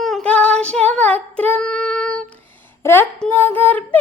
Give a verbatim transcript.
काशवक्त्रं रत्नगर्भे